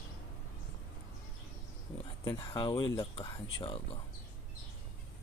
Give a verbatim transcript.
حتى نحاول نلقح ان شاء الله.